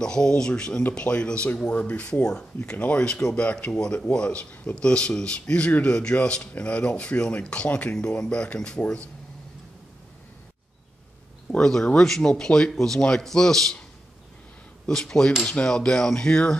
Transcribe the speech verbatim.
The holes are in the plate as they were before. You can always go back to what it was, but this is easier to adjust, and I don't feel any clunking going back and forth. Where the original plate was like this, this plate is now down here,